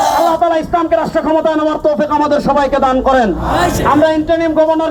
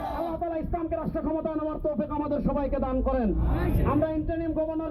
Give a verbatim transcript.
আল্লাহ তাআলা ইসলামকে রাষ্ট্র ক্ষমতায় নেওয়ার তৌফিক আমাদের সবাইকে দান করেন। আমরা ইন্টারিম গভর্নর